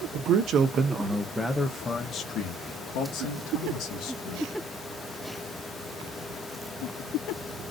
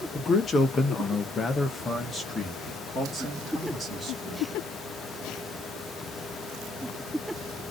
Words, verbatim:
The bridge opened on a rather fine street called Saint Thomas's Street.